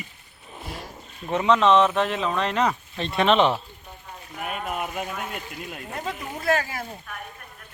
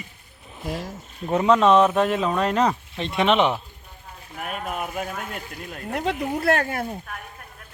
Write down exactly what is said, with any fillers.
ਗੁਰਮਾ ਨਾਰ ਦਾ ਜੇ ਲਾਉਣਾ ਹੈ ਨਾ ਇੱਥੇ ਨਾ ਲਾ। ਨਹੀਂ ਨਾਰ ਦਾ ਕਹਿੰਦੇ ਵਿੱਚ ਨਹੀਂ ਲਾਈਦਾ। ਨਹੀਂ ਮੈਂ ਦੂਰ ਲੈ ਗਿਆ ਇਹਨੂੰ।